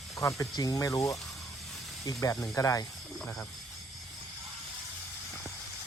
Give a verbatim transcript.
ความเป็นจริงไม่รู้อีกแบบหนึ่งก็ได้นะครับ